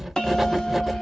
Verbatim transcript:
(no speech)